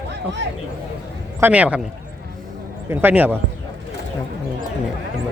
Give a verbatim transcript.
ควายแม่ป่ะครับนี่เป็นควายเนื้อป่ะนี่เป็น